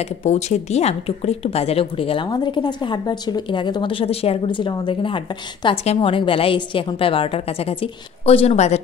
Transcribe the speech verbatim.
তাকে পৌঁছে দিয়ে আমি টুক করে একটু বাজারেও ঘুরে গেলাম। আমাদের এখানে আজকে হাটবার ছিল, এর আগে তোমাদের সাথে শেয়ার করেছিলাম আমাদের এখানে হাটবার। তো আজকে আমি অনেক বেলায় এসেছি, এখন প্রায় বারোটার কাছাকাছি, ওই জন্য বাজার